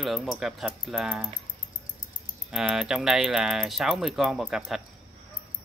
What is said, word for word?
Lượng bò cạp thịt là à, trong đây là sáu mươi con bò cạp thịt.